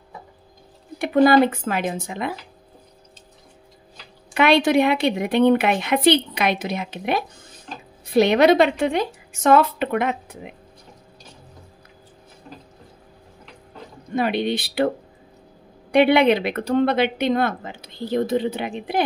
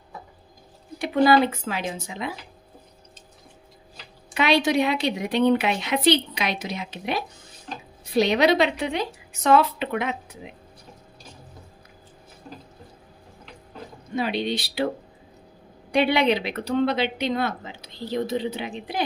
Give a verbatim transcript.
ಮತ್ತೆ ಪುನಃ ಮಿಕ್ಸ್ ಮಾಡಿ ಒಂದ್ಸಲ. ಕಾಯಿ ತುರಿ ಹಾಕಿದರೆ, ತೆಂಗಿನಕಾಯಿ ಹಸಿ ಕಾಯಿ ತುರಿ ಹಾಕಿದರೆ ಫ್ಲೇವರು ಬರ್ತದೆ, ಸಾಫ್ಟ್ ಕೂಡ ಆಗ್ತದೆ. ನೋಡಿ ಇದಿಷ್ಟು ತೆಳ್ಳಗಿರಬೇಕು, ತುಂಬ ಗಟ್ಟಿನೂ ಆಗಬಾರ್ದು. ಹೀಗೆ ಉದುರುದ್ರಾಗಿದ್ದರೆ